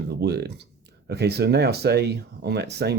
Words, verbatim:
the wood. Okay, so now say on that same